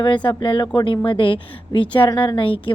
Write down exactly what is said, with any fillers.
वेळेस आपल्याला कोणी मध्ये विचारणार नाही की